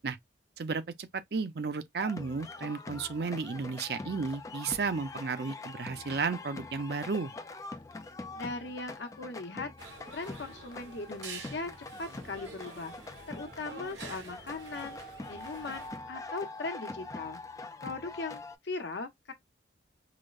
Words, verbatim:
Nah, seberapa cepat nih menurut kamu tren konsumen di Indonesia ini bisa mempengaruhi keberhasilan produk yang baru? Dari yang aku lihat, tren konsumen di Indonesia cepat sekali berubah, terutama soal makanan, minuman, atau tren digital. Produk yang viral